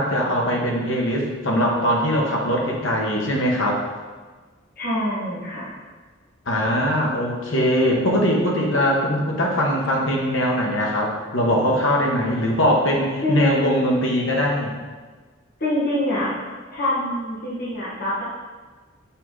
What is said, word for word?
จะเอาไปเป็น playlist สำหรับตอนที่เราขับรถไกลๆใช่ไหมครับใช่ค่ะอ่าโอเคปกติปกติเวลาคุณคุณตั๊กฟังฟังเพลงแนวไหนนะครับเราบอกคร่าวๆได้ไหมหรือบอกเป็นแนววงดนตรีก็ได้จริงๆอ่ะทำจริงๆอ่ะตั๊ก